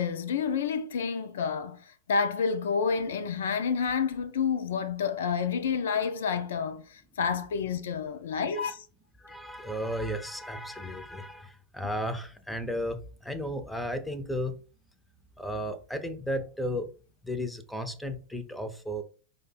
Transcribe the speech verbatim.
Yes. Do you really think uh, that will go in, in hand in hand to, to what the uh, everyday lives, like the fast-paced uh, lives? Uh, yes, absolutely. Uh, and uh, I know, uh, I think, uh, uh, I think that uh, there is a constant treat of uh,